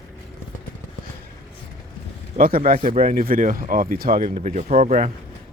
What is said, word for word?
Welcome back to a brand new video of the Target Individual program.